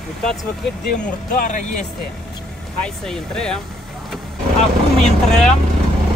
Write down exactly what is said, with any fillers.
Uitați-vă cât de murdară este. Hai să intrăm. Acum intrăm